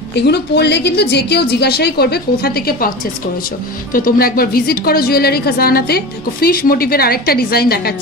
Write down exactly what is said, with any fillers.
এগুলো পড়লে কিন্তু যে কেউ জিজ্ঞাসাই করবে কোথা থেকে পারচেস করেছো। তো তোমরা একবার ভিজিট করো জুয়েলারি খাজানাতে। দেখো ফিশ মোটিভের আরেকটা ডিজাইন দেখাচ্ছি।